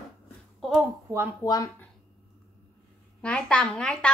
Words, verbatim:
โอ้ความความง่ายต่ำง่ายต่